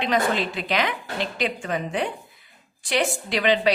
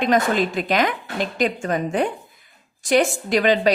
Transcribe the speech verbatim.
நான் சொல்லிட்டு இருக்கேன். நெக் டெப்த் வந்து செஸ்ட் டிவைடட் பை